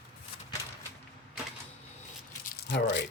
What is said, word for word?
All right,